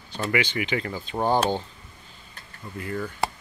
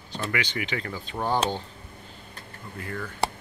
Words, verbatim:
So I'm basically taking the throttle over here